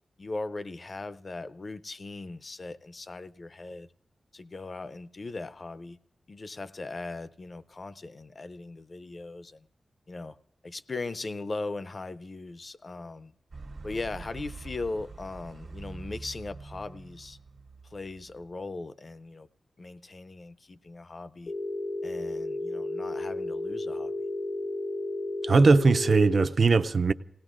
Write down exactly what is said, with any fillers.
you already have that routine set inside of your head to go out and do that hobby. You just have to add, you know, content and editing the videos and, you know, experiencing low and high views. Um, but yeah, how do you feel, um, you know, mixing up hobbies plays a role in, you know, maintaining and keeping a hobby and, you know, not having to lose a hobby? I'll definitely say just being able to mix